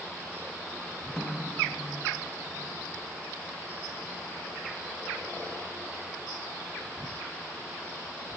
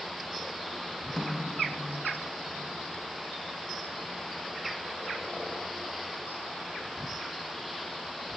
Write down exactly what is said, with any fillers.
(no speech)